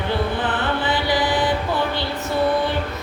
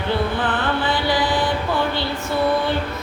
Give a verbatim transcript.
மாமலர் பொழில் சூழ்